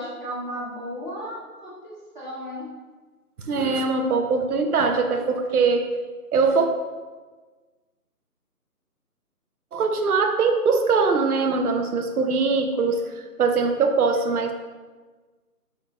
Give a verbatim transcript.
acho que é uma boa opção, hein? É uma boa oportunidade, até porque eu vou continuar buscando, né? Mandando os meus currículos, fazendo o que eu posso, mas